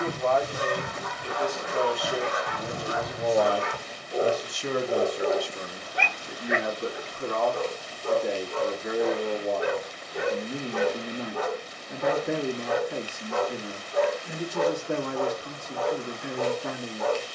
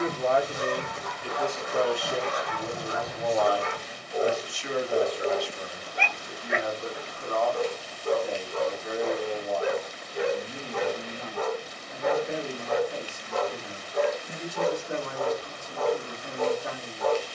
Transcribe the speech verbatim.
reply to me with this question, you know, once in a while, rest assured, Master Ashburn, that you have but put off the day for a very little while, and many in the night, and I bury my face in the pillow, and it is as though I was passing through the very valley